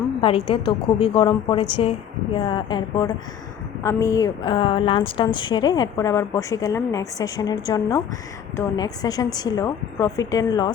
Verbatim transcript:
বাড়িতে, তো খুবই গরম পড়েছে। এরপর আমি লাঞ্চ টাঞ্চ সেরে এরপর আবার বসে গেলাম নেক্সট সেশনের জন্য। তো নেক্সট সেশন ছিল প্রফিট অ্যান্ড লস।